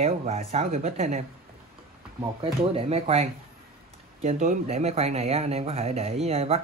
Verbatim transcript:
kéo và sáu cây bích anh em. Một cái túi để máy khoan. Trên túi để máy khoan này á, anh em có thể để vắt